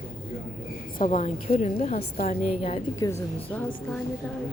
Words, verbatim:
Sabahın köründe hastaneye geldik. Gözümüzü hastanede